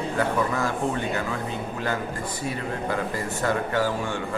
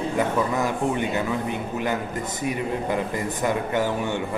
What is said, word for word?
La jornada pública no es vinculante, sirve para pensar cada uno de los